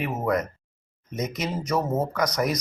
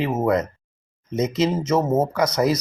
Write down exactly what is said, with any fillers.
हुआ है, लेकिन जो मोब का साइज